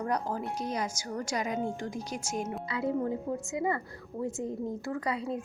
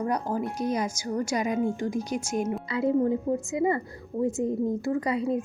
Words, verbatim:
তোমরা অনেকেই আছো যারা নিতুদিকে চেনো। আরে মনে পড়ছে না ওই যে নিতুর কাহিনী